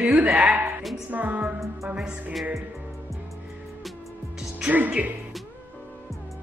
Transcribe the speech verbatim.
do that. Thanks, Mom. Why am I scared? Just drink it.